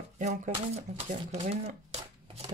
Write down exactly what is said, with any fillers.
Et encore une. Ok, encore une.